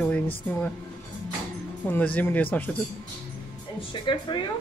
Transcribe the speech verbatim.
Я не сняла. Он на земле, Саша, тут. And sugar for you?